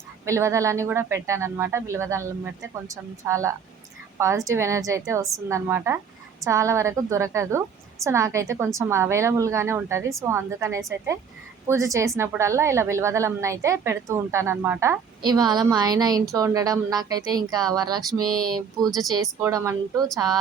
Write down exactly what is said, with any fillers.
బిల్వదళాన్ని కూడా పెట్టాను అనమాట. బిల్వదళం పెడితే కొంచెం చాలా పాజిటివ్ ఎనర్జీ అయితే వస్తుందన్నమాట. చాలా వరకు దొరకదు. సో నాకైతే కొంచెం అవైలబుల్గానే ఉంటుంది. సో అందుకనేసి అయితే పూజ చేసినప్పుడల్లా ఇలా బిల్వదళంని అయితే పెడుతూ ఉంటానన్నమాట. ఇవాళ మా ఆయన ఇంట్లో ఉండడం నాకైతే ఇంకా వరలక్ష్మి పూజ చేసుకోవడం అంటూ చాలా